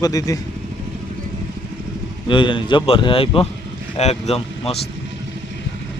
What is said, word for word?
દીધી જોઈ જબર છે આપ્યો એકદમ મસ્ત